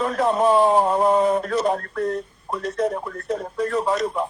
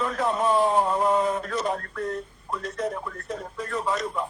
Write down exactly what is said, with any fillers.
tó ń dààmú àwọn Yorùbá ni pé kò lè ṣẹlẹ̀ kò lè ṣẹlẹ̀ pé Yorùbá Yorùbá